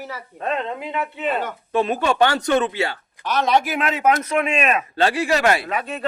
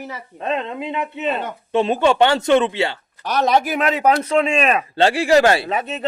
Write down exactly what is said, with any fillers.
રમી નાખીએ તો મૂકો પાંચસો રૂપિયા. આ લાગી મારી પાંચસો ની લાગી ગઈ ભાઈ, લાગી ગઈ.